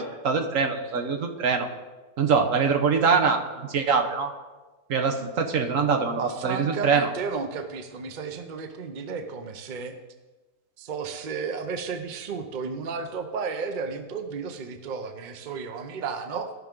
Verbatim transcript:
dato il treno, sono salito sul treno, non so, la metropolitana non si apre, no? Qui alla stazione sono andato quando sono salito sul treno. Io non capisco, mi stai dicendo che quindi lei è come se fosse, avesse vissuto in un altro paese, all'improvviso si ritrova, che ne so io, a Milano,